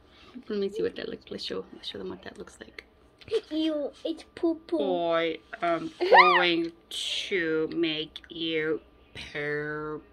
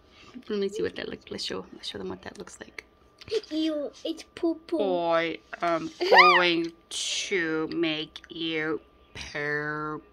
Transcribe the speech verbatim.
Let me see what that looks like. Let's show, let's show them what that looks like. Ew, it's poo-poo. I am going to make you poop.